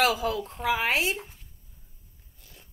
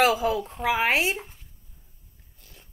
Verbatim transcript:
Rojo cried.